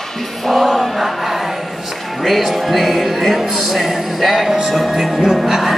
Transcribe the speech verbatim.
Before my eyes, razor blade lips and daggers hooked in your eyes.